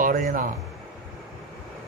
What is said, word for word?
Arena